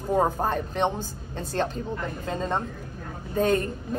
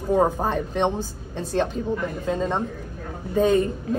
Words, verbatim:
four or five films and see how people have been defending them. They